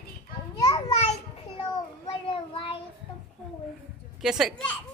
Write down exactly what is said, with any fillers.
You like clothes, but I like the pool. Yes,